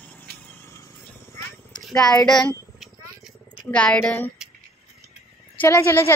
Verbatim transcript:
Garden garden चला चला चला।